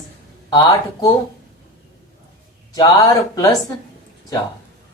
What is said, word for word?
आठ को चार प्लस चार